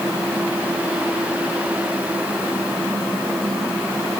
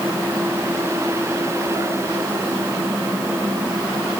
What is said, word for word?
(no speech)